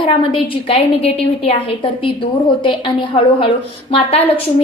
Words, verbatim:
घरामध्ये जी काही निगेटिव्हिटी आहे तर ती दूर होते आणि हळूहळू माता लक्ष्मी